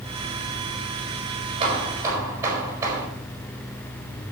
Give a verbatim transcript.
(no speech)